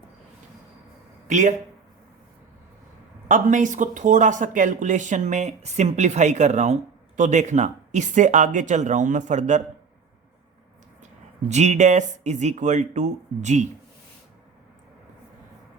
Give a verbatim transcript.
Clear? अब मैं इसको थोड़ा सा कैलकुलेशन में सिंप्लीफाई कर रहा हूं, तो देखना इससे आगे चल रहा हूं मैं further. Ji dash is equal to ji,